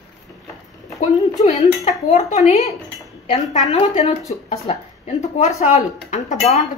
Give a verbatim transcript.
కొంచెం ఎంత కూరతోనే ఎంత అన్నమో తినొచ్చు. అసలు ఎంత కూర చాలు, అంత బాగుంటుంది.